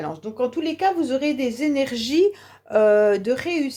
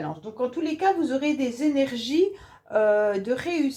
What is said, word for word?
Donc en tous les cas, vous aurez des énergies euh, de réussite.